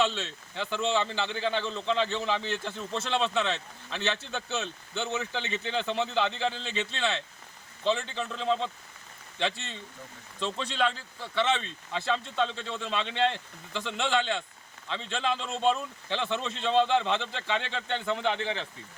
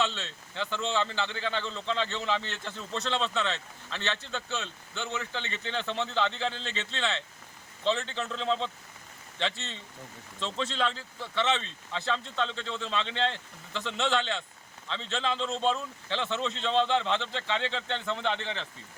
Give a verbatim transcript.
चाललंय या सर्व आम्ही नागरिकांना घेऊन लोकांना घेऊन आम्ही याच्याशी उपोषणाला बसणार आहेत आणि याची दखल जर वरिष्ठांनी घेतली नाही, संबंधित अधिकाऱ्यांनी घेतली नाही, क्वालिटी कंट्रोलमार्फत याची चौकशी लागली करावी अशी आमची तालुक्याच्या वतीने मागणी आहे. तसं न झाल्यास आम्ही जन आंदोलन उभारून याला सर्वस्वी जबाबदार भाजपचे कार्यकर्ते आणि संबंधित अधिकारी असतील.